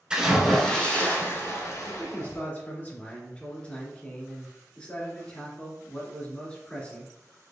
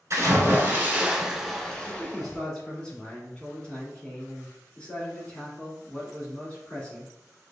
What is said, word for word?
He took these thoughts from his mind until the time came and decided to tackle what was most pressing.